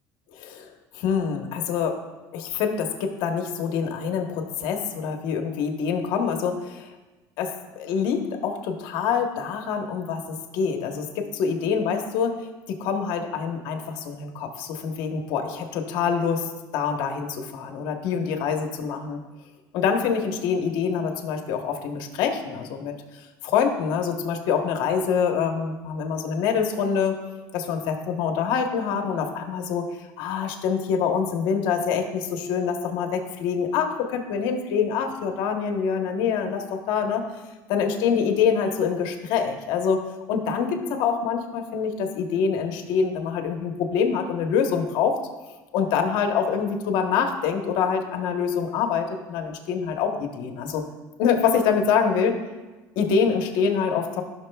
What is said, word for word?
Hm, also, ich finde, es gibt da nicht so den einen Prozess oder wie irgendwie Ideen kommen. Also, es liegt auch total daran, um was es geht. Also, es gibt so Ideen, weißt du, die kommen halt einem einfach so in den Kopf, so von wegen: „Boah, ich hätte total Lust, da und da hinzufahren oder die und die Reise zu machen.“ Und dann, finde ich, entstehen Ideen aber zum Beispiel auch oft in Gesprächen, also mit Freunden, ne? Also, zum Beispiel auch 'ne Reise, ähm, haben wir immer so 'ne Mädelsrunde, dass wir uns letztens mal unterhalten haben und auf einmal so: „Ah, stimmt, hier bei uns im Winter ist ja echt nicht so schön, lass doch mal wegfliegen. Ach, wo könnten wir denn hinfliegen? Ach, Jordanien, ja, in der Nähe, lass doch da“, ne? Dann entstehen die Ideen halt so im Gespräch. Also und dann gibt's aber auch manchmal, finde ich, dass Ideen entstehen, wenn man halt irgendwie 'n Problem hat und 'ne Lösung braucht und dann halt auch irgendwie drüber nachdenkt oder halt an 'ner Lösung arbeitet und dann entstehen halt auch Ideen. Also, was ich damit sagen will, Ideen entstehen halt oft